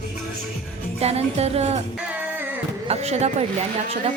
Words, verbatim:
त्यानंतर अक्षदा पडल्या आणि अक्षदा